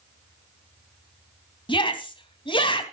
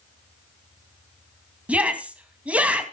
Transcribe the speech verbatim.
Yes! Yes!